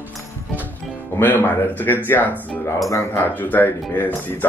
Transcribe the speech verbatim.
我们有买了这个架子，然后让它就在里面洗澡。